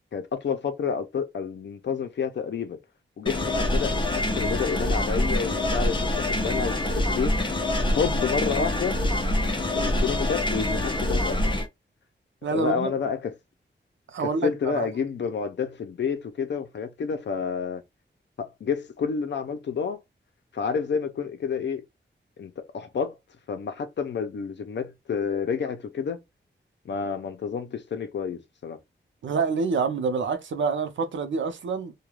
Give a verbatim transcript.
كانت اطول فتره ألت- انتظم فيها تقريبا. وجسمي بدا جسمي بدا يبان عليا، مش عارف اخد بالي مش عارف ايه. هوب مره واحده الكريم ده بينزل. لا لا لا لا، وانا بقى كس... اقول لك كسلت بقى على اجيب معدات في البيت وكده وحاجات كده. ف جس كل اللي انا عملته ضاع. فعارف زي ما يكون كده ايه، انت احبطت. فما حتى لما الجيمات رجعت وكده ما ما انتظمتش تاني كويس بصراحة. لا ليه يا عم؟ ده بالعكس بقى، انا الفتره دي اصلا